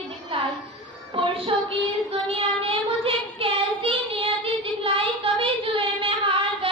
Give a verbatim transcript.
पुरुषों की इस दुनिया ने मुझे कैसी नियति दिखलाई, कभी जुए में हार